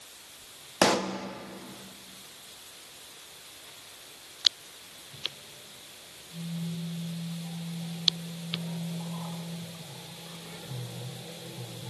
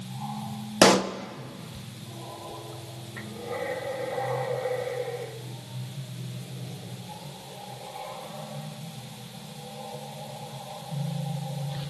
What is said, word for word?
(no speech)